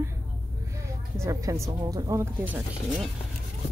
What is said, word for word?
These are pencil holders. Oh, look at these, are cute.